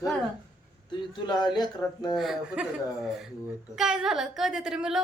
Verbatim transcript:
तर तुला लेकरात होत का? काय झालं कधी तरी मी